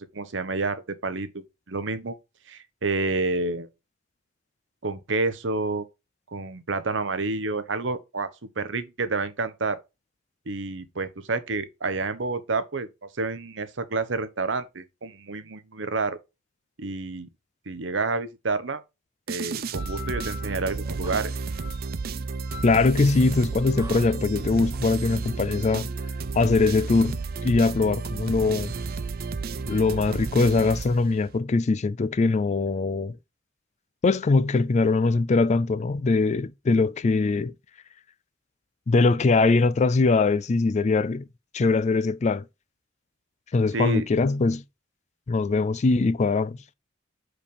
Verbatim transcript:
sé cómo se llama allá, arte palito, lo mismo, eh, con queso, con plátano amarillo, es algo ah, súper rico que te va a encantar. Y pues tú sabes que allá en Bogotá pues no se ven esa clase de restaurantes, es como muy, muy, muy raro. Y si llegas a visitarla, eh, con gusto yo te enseñaré algunos lugares. Claro que sí, entonces cuando esté por allá, pues yo te busco para que me acompañes a, a hacer ese tour y a probar como lo, lo más rico de esa gastronomía, porque sí siento que no, pues como que al final uno no se entera tanto, ¿no? De, de lo que, de lo que hay en otras ciudades y sí sería re- chévere hacer ese plan. Entonces cuando Sí, quieras, pues nos vemos y, y cuadramos.